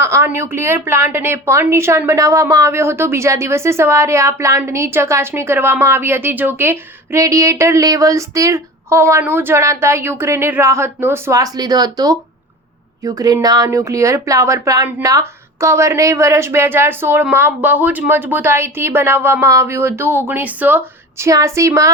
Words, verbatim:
આ ન્યુક્લિયર પ્લાન્ટને પણ નિશાન બનાવવામાં આવ્યો હતો। બીજા દિવસે સવારે આ પ્લાન્ટની ચકાસણી કરવામાં આવી હતી, જો કે રેડિએટર લેવલ સ્થિર હોવાનું જણાતા યુક્રેને રાહતનો શ્વાસ લીધો હતો। યુક્રેનના ન્યુક્લિયર પાવર પ્લાન્ટના કવરને વર્ષ બે હજાર સોળમાં બહુ જ મજબૂતાઈથી બનાવવામાં આવ્યું હતું। ઓગણીસો છ્યાસીમાં